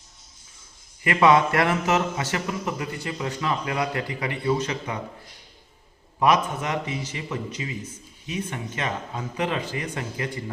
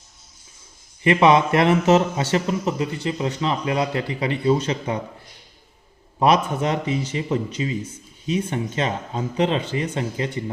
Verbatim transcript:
हे पहा, त्यानंतर अशा पण पद्धतीचे प्रश्न आपल्याला त्या ठिकाणी येऊ शकतात. पाच हजार तीनशे पंचवीस ही संख्या आंतरराष्ट्रीय संख्या चिन्ह